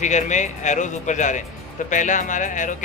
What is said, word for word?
Figure में arrows ऊपर जा रहे हैं। तो पहला हमारा एरो